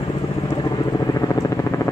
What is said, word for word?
(no speech)